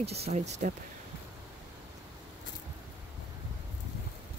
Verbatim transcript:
Just sidestep.